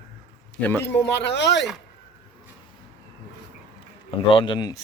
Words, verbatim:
เนี่ยมันกินหมูหมดเฮ้ยมันร้อนจน